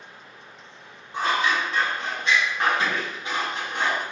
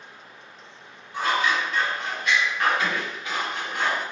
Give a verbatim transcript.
(no speech)